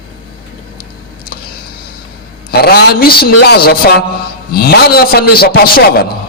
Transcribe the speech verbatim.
raha misy milaza fa manana fanomezam-pahasoavana